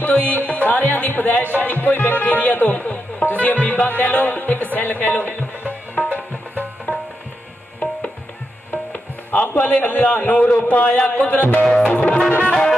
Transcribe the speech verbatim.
तो ही सारियां दी पैदाइश इको ही बैक्टीरिया तो तुसीं अमीबा कह लो एक सैल कह लो। आप वाले अल्लाह नूर पाया कुदरत